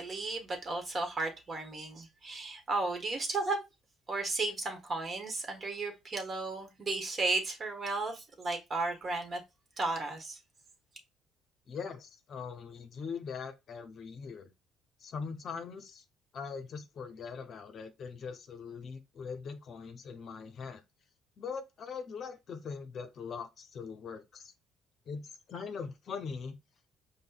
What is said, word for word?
silly but also heartwarming. Oh, do you still have or save some coins under your pillow? They say it's for wealth, like our grandma taught us. Yes, um, we do that every year. Sometimes I just forget about it and just leave with the coins in my hand. But I'd like to think that luck still works. It's kind of funny